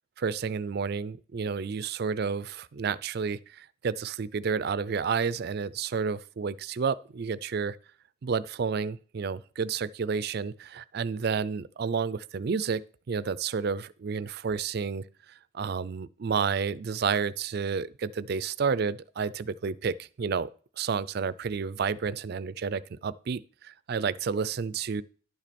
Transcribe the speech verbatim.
first thing in the morning, you know, you sort of naturally get the sleepy dirt out of your eyes and it sort of wakes you up. You get your blood flowing, you know, good circulation. And then along with the music, you know, that's sort of reinforcing um, my desire to get the day started. I typically pick, you know, songs that are pretty vibrant and energetic and upbeat. I like to listen to